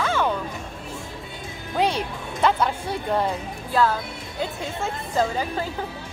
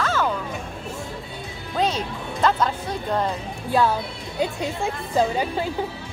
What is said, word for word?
Oh! Wait, that's actually good. Yeah, it tastes like soda kind of.